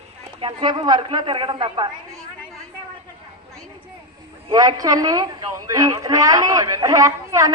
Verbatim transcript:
ఎంతసేపు వర్క్ లో తిరగడం తప్ప. Actually rally rally